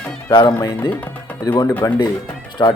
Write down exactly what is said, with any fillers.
ప్రారంభమైంది. ఇదిగోండి బండి స్టార్ట్